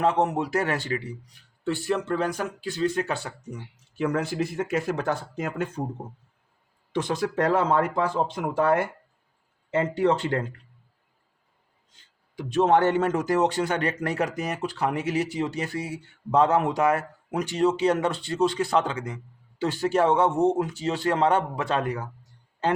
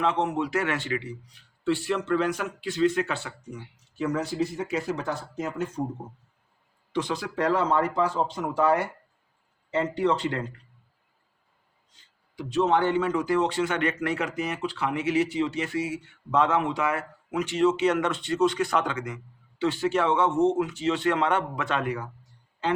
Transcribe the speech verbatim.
को हम बोलते हैं रेंसिडिटी। तो इससे हम प्रिवेंशन किस वे से कर सकते हैं कि हम रेंसिडिटी से कैसे बचा सकते हैं अपने फूड को। तो सबसे पहला हमारे पास ऑप्शन होता है एंटीऑक्सीडेंट। तो जो हमारे एलिमेंट होते हैं वो ऑक्सीजन से रिएक्ट नहीं करते हैं, कुछ खाने के लिए चीज़ होती है जैसे बादाम होता है, उन चीज़ों के अंदर उस चीज़ को उसके साथ रख दें तो इससे क्या होगा, वो उन चीज़ों से हमारा बचा लेगा।